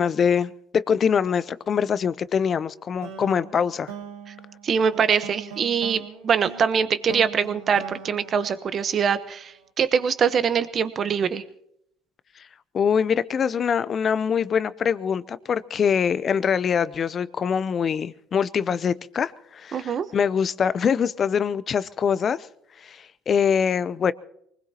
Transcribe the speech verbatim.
de, de continuar nuestra conversación que teníamos como, como en pausa. Sí, me parece. Y bueno, también te quería preguntar, porque me causa curiosidad, ¿qué te gusta hacer en el tiempo libre? Uy, mira que esa es una, una muy buena pregunta porque en realidad yo soy como muy multifacética. Ujú. Me gusta, me gusta hacer muchas cosas. Eh, bueno.